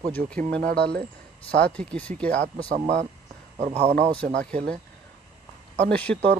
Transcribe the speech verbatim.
को जोखिम में न डालें, साथ ही किसी के आत्मसम्मान और भावनाओं से ना खेलें और निश्चित तौर